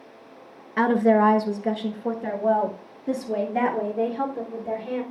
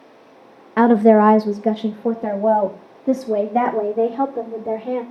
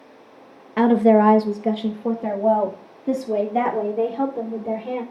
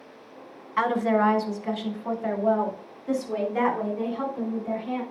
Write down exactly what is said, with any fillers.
Out of their eyes was gushing forth their woe. This way, that way, they helped them with their hands.